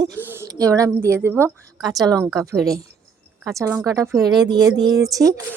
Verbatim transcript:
এবার আমি দিয়ে দেব কাঁচা লঙ্কা ফেড়ে, কাঁচা লঙ্কাটা ফেড়ে দিয়ে দিয়েছি।